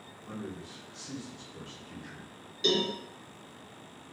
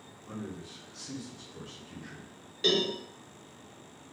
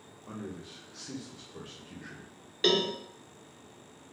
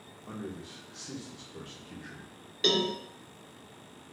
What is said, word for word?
under this ceaseless persecution.